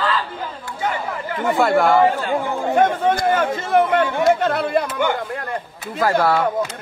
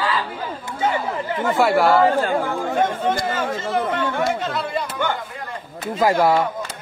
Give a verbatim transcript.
two five ba two five ba